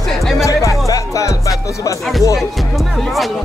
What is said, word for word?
Hey man, baptized by those about some water.